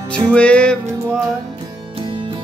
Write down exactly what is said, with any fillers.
to everyone